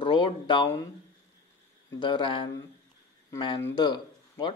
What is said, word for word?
rode down the ram man the what